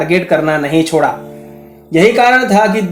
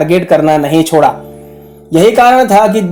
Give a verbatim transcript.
Target करना नहीं छोड़ा। यही कारण था कि